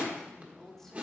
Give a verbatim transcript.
Old